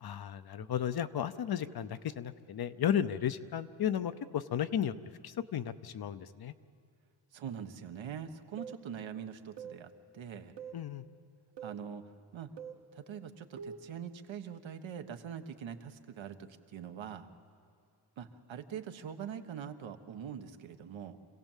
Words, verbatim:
ああ、なるほど。じゃあ、こう、朝の時間だけじゃなくてね、夜寝る時間っていうのも結構その日によって不規則になってしまうんですね。そうなんですよね。そこもちょっと悩みの一つであって、うんうん。あの、まあ、例えばちょっと徹夜に近い状態で出さないといけないタスクがある時っていうのは、まあ、ある程度しょうがないかなとは思うんですけれども、